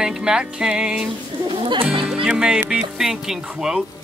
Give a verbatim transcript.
Matt Cain. You may be thinking, quote,